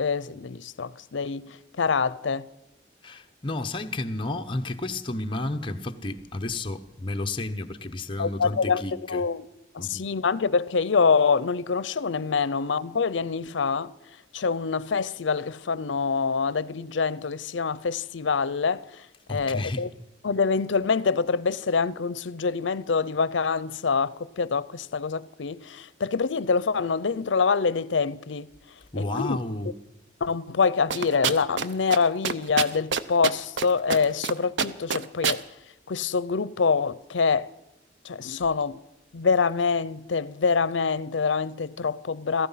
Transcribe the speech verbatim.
eh, sì, degli Strokes, dei Karate. No, sai che no, anche questo mi manca, infatti adesso me lo segno perché mi stai dando Guardate tante anche chicche. tu. Mhm. Sì, ma anche perché io non li conoscevo nemmeno, ma un paio di anni fa c'è un festival che fanno ad Agrigento che si chiama Festival, Ok. eh, ed ed eventualmente potrebbe essere anche un suggerimento di vacanza accoppiato a questa cosa qui, perché praticamente lo fanno dentro la Valle dei Templi e quindi Wow. non puoi capire la meraviglia del posto e soprattutto c'è poi questo gruppo che cioè, sono veramente, veramente, veramente troppo bravi.